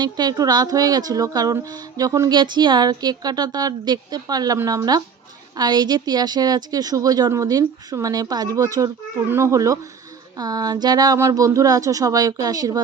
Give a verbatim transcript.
অনেকটা একটু রাত হয়ে গেছিলো, কারণ যখন গেছি আর কেক কাটা তো আর দেখতে পারলাম না আমরা। আর এই যে তিয়াসের আজকে শুভ জন্মদিন, মানে পাঁচ বছর পূর্ণ হলো। যারা আমার বন্ধুরা আছো সবাই ওকে আশীর্বাদ